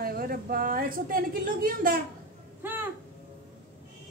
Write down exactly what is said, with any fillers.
रब्बा एक सौ तीन किलो की हुंदा। हाँ